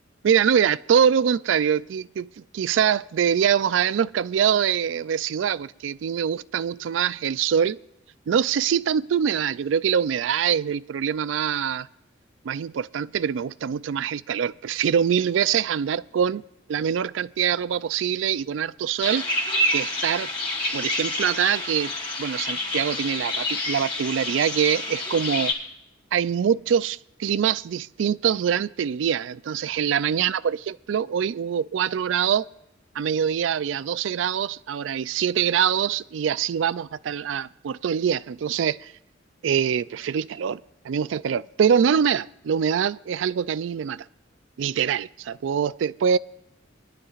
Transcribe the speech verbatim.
Mira, no, mira, todo lo contrario. Qui- qui- Quizás deberíamos habernos cambiado de, de ciudad, porque a mí me gusta mucho más el sol. No sé si tanto humedad, yo creo que la humedad es el problema más, más importante, pero me gusta mucho más el calor. Prefiero mil veces andar con la menor cantidad de ropa posible y con harto sol que estar, por ejemplo, acá, que, bueno, Santiago tiene la, pati- la particularidad que es como hay muchos climas distintos durante el día. Entonces, en la mañana, por ejemplo, hoy hubo cuatro grados, a mediodía había doce grados, ahora hay siete grados y así vamos hasta el- a- por todo el día. Entonces, eh, prefiero el calor. A mí me gusta el calor, pero no la humedad. La humedad es algo que a mí me mata, literal. O sea, puedo, te- puede-